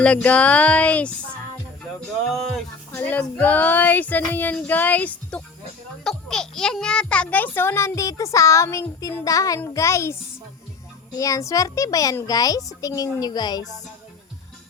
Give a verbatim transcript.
Hello guys. Hello guys. Hello guys. Ano yan guys? Tuk tuki yan yata guys. So nandito sa aming tindahan guys. Yan, swerte ba yan guys? Tingin nyo guys.